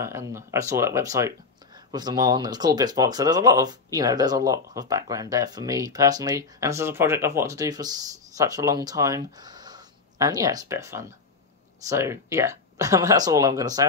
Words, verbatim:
and I saw that website with them on. It was called Bitsbox, so there's a lot of, you know, there's a lot of background there for me personally, and this is a project I've wanted to do for s such a long time, and yeah, it's a bit of fun. So yeah, that's all I'm going to say.